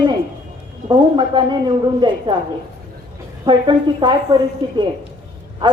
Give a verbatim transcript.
बहुमताने निवडून द्यायचं आहे. फलटणची काय परिस्थिती आहे